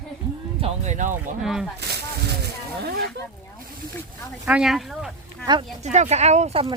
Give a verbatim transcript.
สองเลยน้องบ่เอายังเอาเจ้าก็เอาซ้ำ